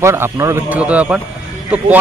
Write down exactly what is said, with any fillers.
আপনারও ব্যক্তিগত ব্যাপার। তো